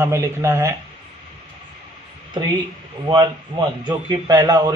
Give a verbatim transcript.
हमें लिखना है थ्री वन वन, जो कि पहला और